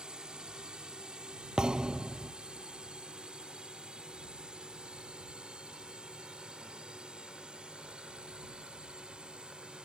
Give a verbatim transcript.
(no speech)